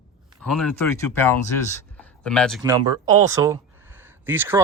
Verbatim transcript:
one hundred thirty-two pounds is the magic number. Also, these cross